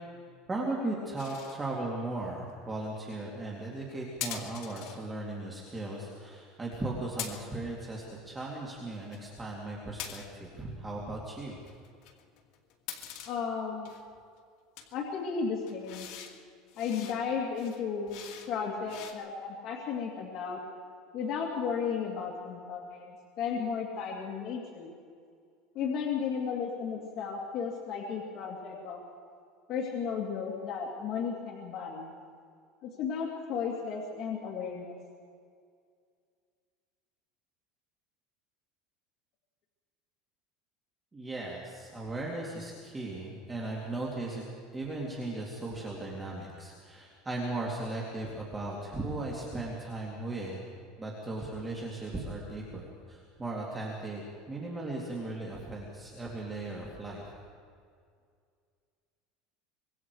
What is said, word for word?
Probably ta- travel more, volunteer, and dedicate more hours to learning new skills. I'd focus on experiences that challenge me and expand my perspective. How about you? Um, Actually, the same. I dive into projects that I'm passionate about without worrying about income and spend more time in nature. Even minimalism itself feels like a project of personal growth that money can't buy. It's about choices and awareness. Yes, awareness is key, and I've noticed it even changes social dynamics. I'm more selective about who I spend time with, but those relationships are deeper, more authentic. Minimalism really affects every layer of life.